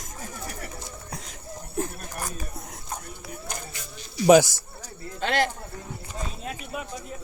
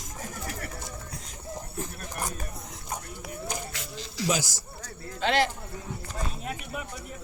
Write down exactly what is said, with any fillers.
બસ અરે